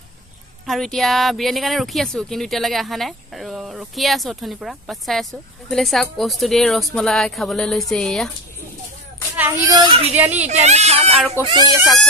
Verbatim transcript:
আৰু এতিয়া বিৰিয়ানীৰ কাৰণে ৰখি আছো কিন্তু এতিয়ালৈকে আহা নাই আৰু ৰখিয়ে আছো অথনিৰ পৰা পাছাই আছো এফালে চাওক কষ্টুৰি ৰসমলাই খাবলৈ লৈছে এয়া আহি গ'ল বিৰিয়ানী এতিয়া আমি খাম আৰু কষ্টুৰি চাওক